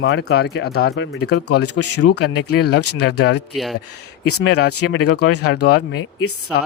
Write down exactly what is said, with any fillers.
निर्माण कार्य के आधार पर मेडिकल कॉलेज को शुरू करने के लिए लक्ष्य निर्धारित किया है। इसमें राजकीय मेडिकल कॉलेज हरिद्वार में इस साल